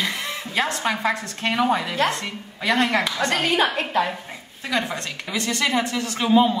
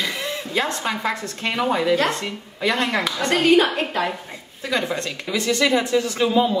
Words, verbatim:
Jeg sprang faktisk kagen over i dag, vil jeg sige. Og jeg har ikke engang... Og det ligner ikke dig. Det gør det faktisk ikke. Hvis I har set her til, så skriv mormor